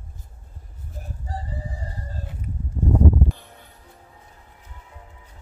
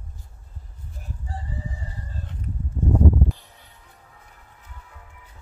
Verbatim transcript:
(no speech)